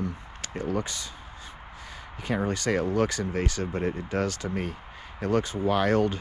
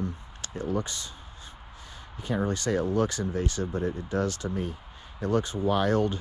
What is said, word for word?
it looks, you can't really say it looks invasive, but it, it does to me. It looks wild